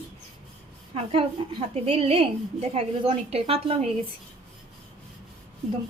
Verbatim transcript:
হালকা হাতে বেললে দেখা গেল যে অনেকটাই পাতলা হয়ে গেছে, একদম